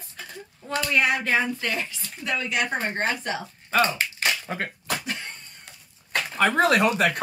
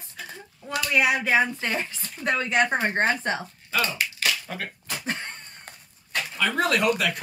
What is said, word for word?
what we have downstairs that we got from my garage sale. Oh, okay. I really hope that